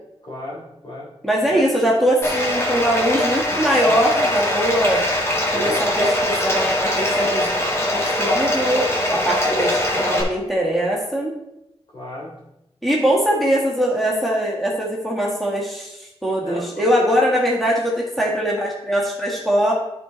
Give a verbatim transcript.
Claro, claro. Mas é isso, eu já tô assim com uma luz muito maior, já vou começar a pesquisar a questão do estudo, a parte da escola me interessa. Claro. E bom saber essas, essa, essas informações todas. Eu agora, na verdade, vou ter que sair para levar as crianças para a escola.